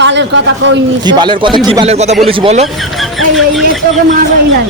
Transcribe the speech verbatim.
বালের কথা কইনি কি বালের কথা কি বালের কথা বলেছি বলো এই এই তোকে মারবই না